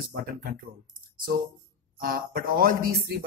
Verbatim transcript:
button control. So uh, but all these three